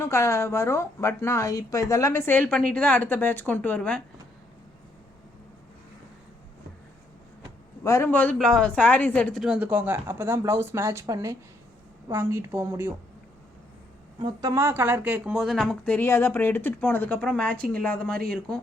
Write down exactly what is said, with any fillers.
வரும். பட் நான் இப்போ இதெல்லாமே சேல் பண்ணிட்டு தான் அடுத்த பேட்ச் கொண்டு வருவேன். வரும்போது ப்ளா சாரீஸ் எடுத்துகிட்டு வந்துக்கோங்க, அப்போ தான் ப்ளவுஸ் மேட்ச் பண்ணி வாங்கிட்டு போக முடியும். மொத்தமாக கலர் கேட்கும்போது நமக்கு தெரியாது, அப்புறம் எடுத்துகிட்டு போனதுக்கப்புறம் மேட்சிங் இல்லாத மாதிரி இருக்கும்.